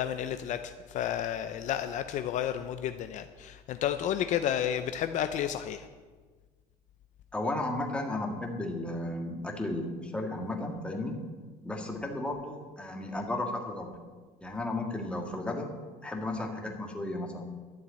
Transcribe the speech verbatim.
من قله الاكل، فلا الاكل بيغير المود جدا يعني. انت بتقول لي كده بتحب اكل ايه صحيح؟ او انا عامه انا بحب ال- الاكل الشرقي عامه، فاهمني؟ بس بحب برضه يعني اجرب حاجات غربي. يعني انا ممكن لو في الغداء احب مثلا حاجات مشويه مثلا،